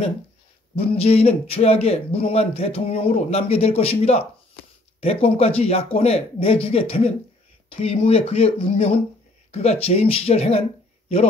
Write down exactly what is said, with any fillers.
문재인은 최악의 무능한 대통령으로 남게 될 것입니다. 대권까지 야권에 내주게 되면 퇴임 후에 그의 운명은 그가 재임 시절 행한 여러